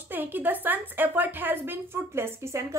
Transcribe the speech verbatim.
हैं कि the sons effort has been fruitless, कि सन का